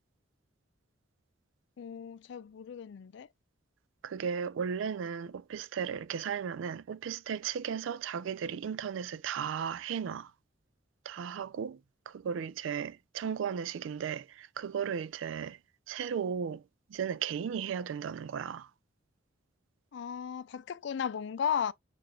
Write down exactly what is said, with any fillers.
오, 잘 모르겠는데? 그게 원래는 오피스텔에 이렇게 살면은 오피스텔 측에서 자기들이 인터넷을 다 해놔. 다 하고, 그거를 이제 청구하는 식인데, 그거를 이제 새로, 이제는 개인이 해야 된다는 거야. 아, 바뀌었구나, 뭔가.